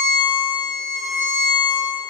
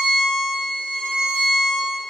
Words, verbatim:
(no speech)